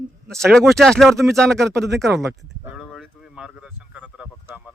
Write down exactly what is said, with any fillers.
सगळ्या गोष्टी असल्यावर तुम्ही चांगल्या पद्धतीने करावं लागते. वेळोवेळी तुम्ही मार्गदर्शन करत राहा फक्त आम्हाला.